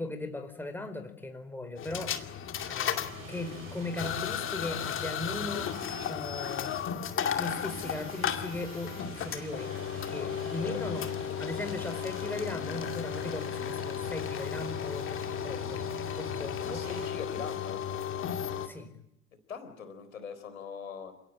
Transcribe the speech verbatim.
che debba costare tanto perché non voglio, però che come caratteristiche abbia almeno uh, le stesse caratteristiche o superiori, che il mio no, ad esempio c'ha sei giga di RAM, non ancora non ricordo se sono sei giga di RAM o sei giga di RAM? Sì. È tanto per un telefono